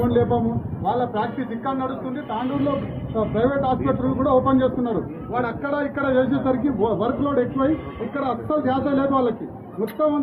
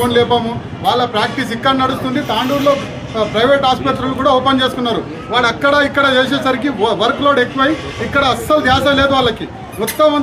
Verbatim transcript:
Phone లేపాము. వాళ్ళ practice ఇక్కడ నడుస్తుంది. తాండూరులో ప్రైవేట్ ఆసుపత్రులు కూడా ఓపెన్ చేసుకున్నారు. వాడు అక్కడ ఇక్కడ చేసేసరికి వర్క్ లోడ్ ఎక్కువై ఇక్కడ అస్సలు ధ్యాస లేదు వాళ్ళకి. మొత్తం